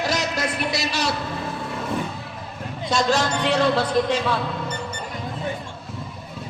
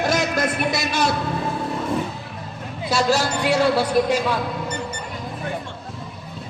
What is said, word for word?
Red, basket time out. Sa ground zero, basket time out.